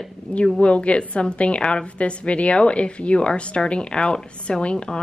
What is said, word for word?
you will get something out of this video if you are starting out sewing on